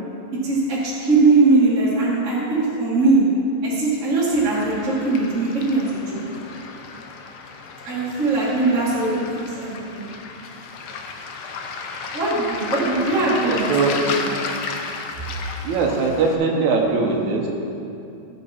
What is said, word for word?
It is extremely meaningless, and I think for me, I see I just see it as you're joking with me, taking it as a joke. I feel like maybe that's how it is. What? What? Yeah. So, yes, I definitely agree with this.